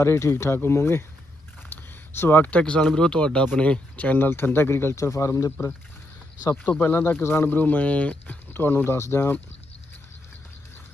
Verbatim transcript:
ਸਾਰੇ ਠੀਕ ਠਾਕ ਹੋਵੋਗੇ। ਸਵਾਗਤ ਹੈ ਕਿਸਾਨ ਵੀਰੋ ਤੁਹਾਡਾ ਆਪਣੇ ਚੈਨਲ ਥਿੰਦ ਐਗਰੀਕਲਚਰ ਫਾਰਮ ਦੇ ਉੱਪਰ। ਸਭ ਤੋਂ ਪਹਿਲਾਂ ਤਾਂ ਕਿਸਾਨ ਵੀਰੋ ਮੈਂ ਤੁਹਾਨੂੰ ਦੱਸ ਦਿਆਂ